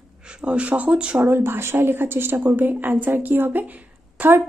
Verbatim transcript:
সহজ সরল ভাষায় লেখার চেষ্টা করবে। অ্যান্সার কি হবে? থার্ড